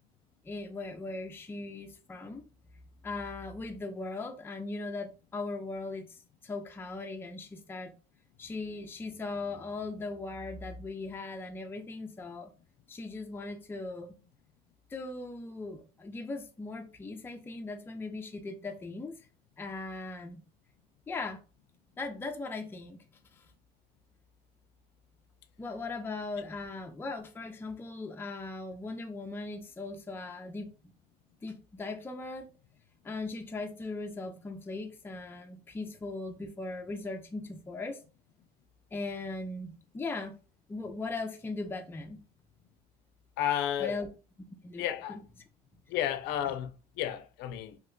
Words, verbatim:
in, where where she is from, uh, with the world. And you know that our world is so chaotic, and she start she she saw all the war that we had and everything, so she just wanted to to give us more peace. I think that's why maybe she did the things. And yeah, that that's what I think. What what about, uh well, for example, uh Wonder Woman is also a deep deep diplomat, and she tries to resolve conflicts and peaceful before resorting to force. And yeah, wh- what else can do Batman? What Uh, else can do yeah, Batman? yeah, um, yeah. I mean.